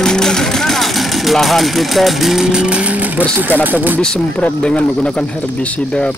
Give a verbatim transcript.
lahan kita dibersihkan ataupun disemprot dengan menggunakan herbisida